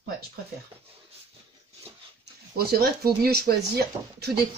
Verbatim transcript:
Ouais, je préfère. Bon, c'est vrai qu'il faut mieux choisir tout des